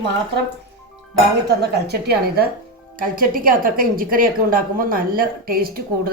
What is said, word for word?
മാത്രം വാങ്ങി തന്ന കൽച്ചട്ടിയാണിത്. കൽച്ചട്ടിക്കകത്തൊക്കെ ഇഞ്ചിക്കറിയൊക്കെ ഉണ്ടാക്കുമ്പോൾ നല്ല ടേസ്റ്റ് കൂടുതൽ